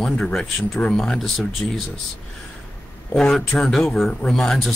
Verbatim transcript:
one direction to remind us of Jesus, or turned over reminds us